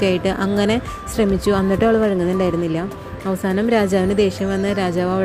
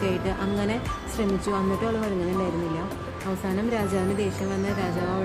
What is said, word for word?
ഒക്കെ ആയിട്ട് അങ്ങനെ ശ്രമിച്ചു. എന്നിട്ട് അവൾ വഴങ്ങുന്നുണ്ടായിരുന്നില്ല. അവസാനം രാജാവിന് ദേഷ്യം വന്ന് രാജാവ്